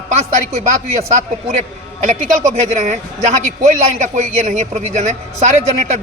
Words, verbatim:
पाँच तारीख कोई बात हुई है, सात को पूरे इलेक्ट्रिकल को भेज रहे हैं, जहाँ की कोई लाइन का कोई ये नहीं है प्रोविजन है, सारे जनरेटर